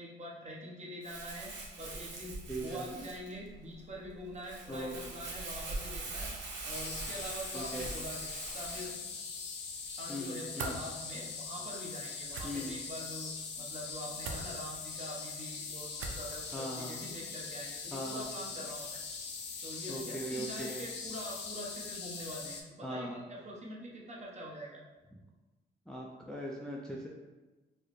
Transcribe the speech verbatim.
एक बार ट्रैकिंग के लिए जाना है और एक दिन गोवा भी जाएंगे, बीच पर भी घूमना है, तो वहाँ पर भी देखना है। और उसके अलावा जो आपने बोला में वहाँ पर भी जाएंगे, वहाँ पे एक बार जो मतलब जो आपने कहा ना राम जी का अभी भी वो ये भी देख करके आएंगे, तो पूरा प्लान कर रहा हूँ मैं। तो ये पूरा पूरा अच्छे से घूमने वाले हैं, तो बताइए अप्रोक्सीमेटली कितना खर्चा हो जाएगा आपका इसमें अच्छे से?